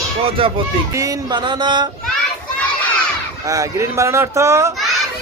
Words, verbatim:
প্রজাপতি। গ্রিন বানানা, হ্যাঁ গ্রিন বানানা অর্থ